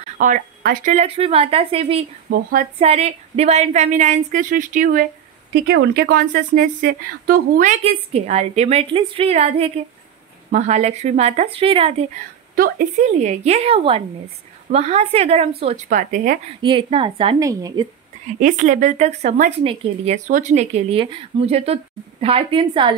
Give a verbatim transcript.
और अष्टलक्ष्मी माता से भी बहुत सारे डिवाइन फेमिनाइंस के सृष्टि हुए, ठीक है, उनके कॉन्शियसनेस से। तो हुए किसके? अल्टीमेटली श्री राधे के, महालक्ष्मी माता श्री राधे। तो इसीलिए ये है वननेस। वहाँ से अगर हम सोच पाते हैं, ये इतना आसान नहीं है। इस लेवल तक समझने के लिए, सोचने के लिए मुझे तो ढाई तीन साल